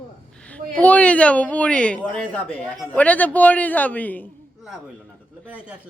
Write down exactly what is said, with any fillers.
পড়ে যাবো পড়ে ওটা তো পড়ে যাবি লাভ হইলো না তো বেড়াইতে আসলে